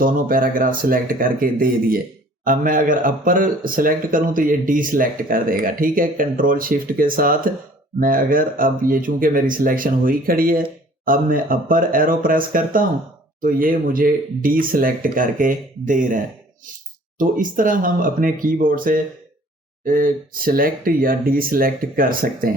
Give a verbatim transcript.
दोनों paragraph select करके दे दिए। अब मैं अगर अपर सिलेक्ट करूं तो ये डी सिलेक्ट कर देगा, ठीक है। कंट्रोल शिफ्ट के साथ मैं अगर अब ये चूंकि मेरी सिलेक्शन हुई खड़ी है, अब मैं अपर एरो प्रेस करता हूं तो ये मुझे डी सिलेक्ट करके दे रहा है। तो इस तरह हम अपने कीबोर्ड से सिलेक्ट या डी सिलेक्ट कर सकते हैं।